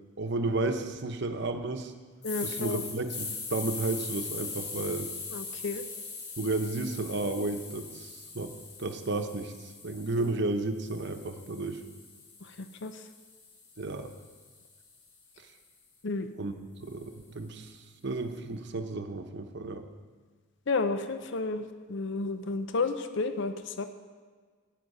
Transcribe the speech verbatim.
Auch wenn du weißt, dass es nicht dein Arm ist, Ja, ist es ein klar. Reflex und damit heilst du das einfach, weil Okay. du realisierst dann, ah, wait, that's not, das, da ist nichts. Dein Gehirn realisiert es dann einfach dadurch. Ach ja, krass. Ja, Hm. und äh, da gibt es sehr, sehr viele interessante Sachen auf jeden Fall, ja. Ja, auf jeden Fall äh, war ein tolles Gespräch heute.